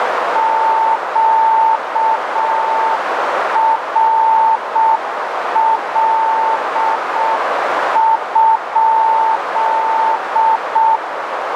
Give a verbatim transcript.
(no speech)